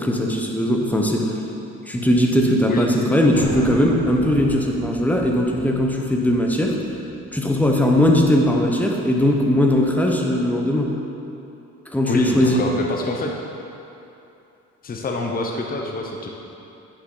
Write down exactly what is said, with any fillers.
très satisfaisant. Enfin, c'est, tu te dis peut-être que tu n'as pas assez de travail, mais tu peux quand même un peu réduire cette marge-là. Et dans tous les cas, quand tu fais deux matières, tu te retrouves à faire moins d'items par matière et donc moins d'ancrage le lendemain. Quand tu oui, les choisis. Parce qu'en fait, c'est ça l'angoisse que tu as, tu vois, c'est